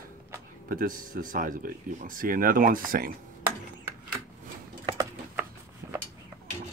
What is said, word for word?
but this is the size of it. You want to see another one's the same.